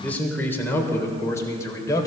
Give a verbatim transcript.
This increase in output, of course, means a reduction